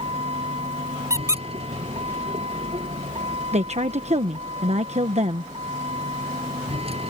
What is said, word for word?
They tried to kill me, and I killed them.